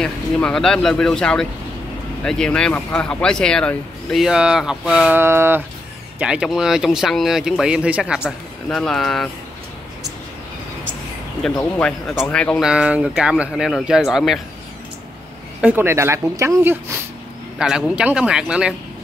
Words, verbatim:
Nhưng mà đó em lên video sau đi. Tại chiều nay em học học lái xe rồi, đi uh, học uh, chạy trong uh, trong sân uh, chuẩn bị em thi sát hạch rồi, nên là tranh thủ quay. Còn hai con uh, ngực cam nè, anh em nào chơi gọi em. Ê, con này Đà Lạt bụng trắng chứ, Đà Lạt bụng trắng cắm hạt nè anh em.